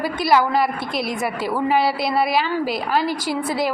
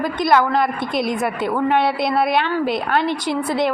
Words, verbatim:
अगरबत्ती लावून आरती केली जाते. उन्हाळ्यात येणारे आंबे आणि चिंच देव